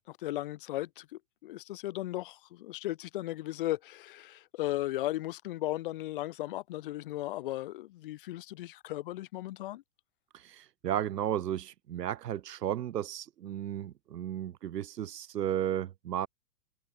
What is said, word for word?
Nach der langen Zeit ist das ja dann doch es stellt sich dann 'ne gewisse äh, ja, die Muskeln bauen dann langsam ab natürlich nur, aber wie fühlst du dich körperlich momentan? Ja, genau. Also, ich merke halt schon, dass 'n 'n gewisses, äh, Ma